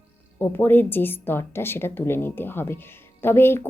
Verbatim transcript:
ওপরের যে স্তরটা সেটা তুলে নিতে হবে। তবে এই